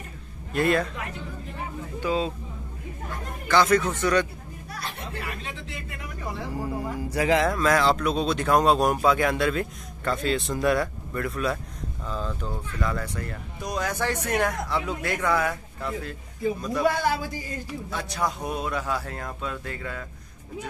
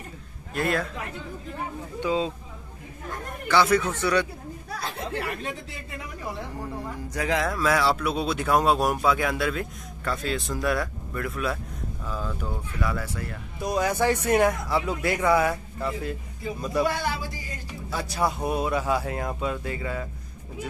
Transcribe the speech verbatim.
यही है। तो काफ़ी खूबसूरत जगह है, मैं आप लोगों को दिखाऊंगा। गोम्पा के अंदर भी काफ़ी सुंदर है, ब्यूटीफुल है। आ, तो फिलहाल ऐसा ही है, तो ऐसा ही सीन है, आप लोग देख रहा है। काफ़ी मतलब अच्छा हो रहा है यहाँ पर, देख रहा है।